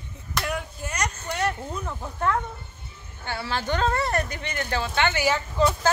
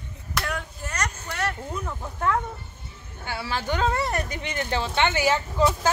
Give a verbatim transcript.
¿Pero qué, pues? Uno, acostado. Más duro es difícil de botarle y acostar.